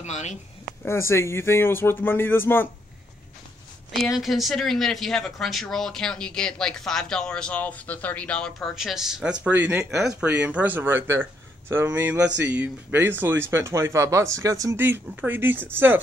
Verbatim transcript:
the money. I say, you think it was worth the money this month? Yeah, considering that if you have a Crunchyroll account, you get like five dollars off the thirty dollar purchase. That's pretty neat. That's pretty impressive right there. So, I mean, let's see. You basically spent twenty-five bucks. Got some de pretty decent stuff.